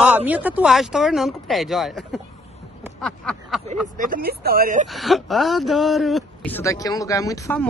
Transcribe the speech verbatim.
Ó, a minha tatuagem tá ornando com o prédio, olha. Respeita a minha história. Adoro. Isso daqui é um lugar muito famoso.